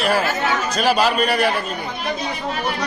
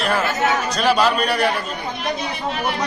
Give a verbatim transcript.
છેલ્લા બાર મહિનાથી આ તકલીફ